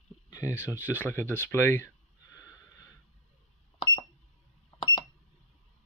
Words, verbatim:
Okay, so it's just like a display.